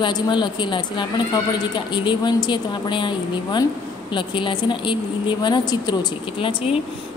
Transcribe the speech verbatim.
બાજુમાં લખેલા છે આપણે ખબર પડી છે કે આ ઇલેવન છે, તો આપણે આ ઇલેવન લખેલા છે ને એ ઇલેવનના ચિત્રો છે. કેટલા છે?